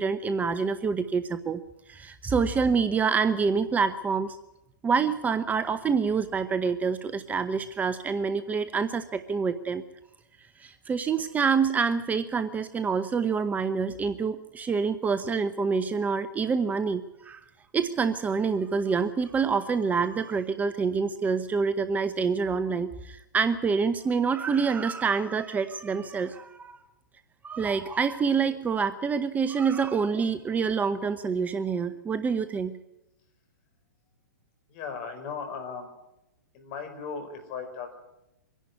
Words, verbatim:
didn't imagine a few decades ago. Social media and gaming platforms, while fun, are often used by predators to establish trust and manipulate unsuspecting victims. Phishing scams and fake contests can also lure minors into sharing personal information or even money. It's concerning because young people often lack the critical thinking skills to recognize danger online, and parents may not fully understand the threats themselves. Like, I feel like proactive education is the only real long term solution here. What do you think? Yeah, you know, um, in my view, if I talk